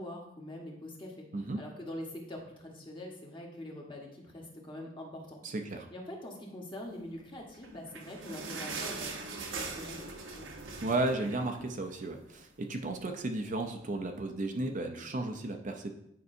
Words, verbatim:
work ou même les pauses café. Mmh. Alors que dans les secteurs plus traditionnels, c'est vrai que les repas d'équipe restent quand même importants. C'est clair. Et en fait, en ce qui concerne les milieux créatifs, bah, c'est vrai que l'intégration est... Ouais, j'ai bien remarqué ça aussi, ouais. Et tu penses, toi, que ces différences autour de la pause déjeuner, bah, elles changent aussi la perception